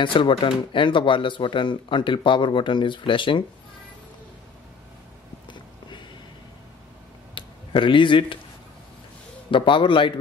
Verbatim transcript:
cancel button and the wireless button until power button is flashing. Release it. The power light